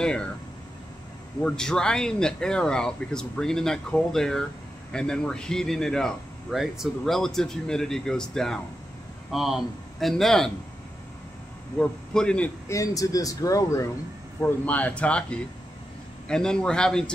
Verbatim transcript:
there. We're drying the air out because we're bringing in that cold air, and then we're heating it up, right? So the relative humidity goes down. Um, and then we're putting it into this grow room for maitake, and then we're having to